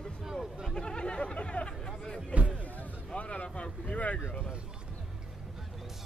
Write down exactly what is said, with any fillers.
Ahora la Fauci, mi vengo.